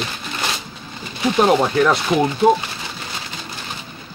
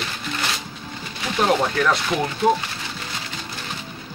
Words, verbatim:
tutta roba che era sconto